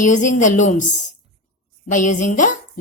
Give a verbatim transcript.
using the looms. By using the